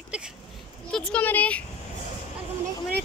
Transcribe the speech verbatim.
Tut kamerayı. Kamerayı